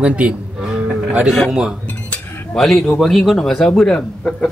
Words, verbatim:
Pengantin ada kat rumah. Balik dua pagi kau nak masak apa dah?